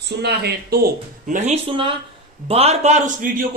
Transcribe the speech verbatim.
सुना है तो, नहीं सुना बार बार उस वीडियो को